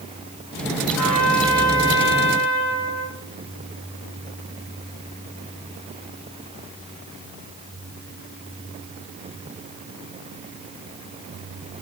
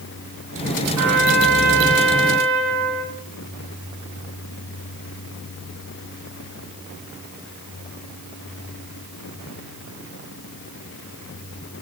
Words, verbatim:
(no speech)